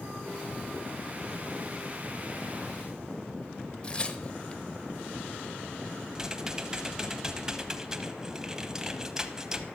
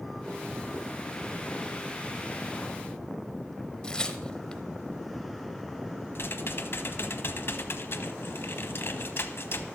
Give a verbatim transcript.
(no speech)